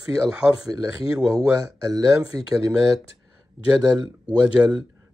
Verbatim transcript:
في الحرف الأخير وهو اللام في كلمات جدل وجل